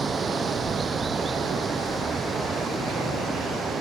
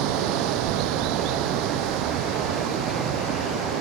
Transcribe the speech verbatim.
(no speech)